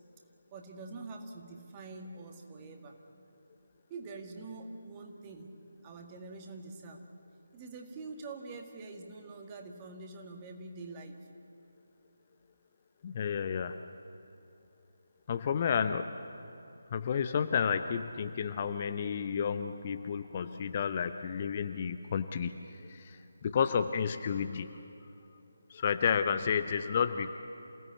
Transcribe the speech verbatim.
but it does not have to define us forever. If there is no one thing our generation deserves, it is a future where fear is no longer the foundation of everyday life. Yeah, yeah, yeah. And for me, and, and for me, sometimes I keep thinking how many young people consider like leaving the country because of insecurity. So I think I can say it is not big.